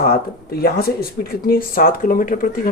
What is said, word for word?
सात, तो यहाँ से स्पीड कितनी है, सात किलोमीटर प्रति घंटा।